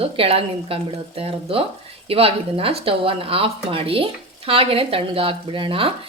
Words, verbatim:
ಕೆಳಗೆ ನಿಂತ್ಕೊಂಡ್ಬಿಡುತ್ತೆ ಅರ್ದು. ಇವಾಗ ಇದನ್ನು ಸ್ಟವನ್ನು ಆಫ್ ಮಾಡಿ ಹಾಗೆಯೇ ತಣ್ಣಗೆ ಹಾಕ್ಬಿಡೋಣ.